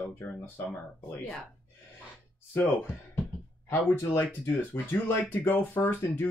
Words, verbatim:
during the summer, I believe. Yeah. So, how would you like to do this? Would you like to go first and do